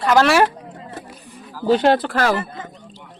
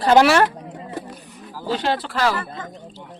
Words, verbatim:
খাবা না? বসে আছো, খাও।